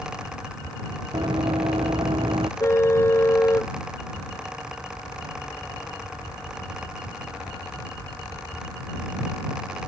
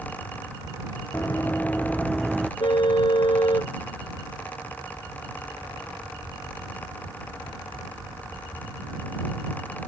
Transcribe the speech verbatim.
(no speech)